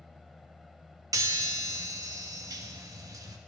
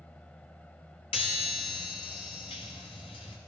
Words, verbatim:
(no speech)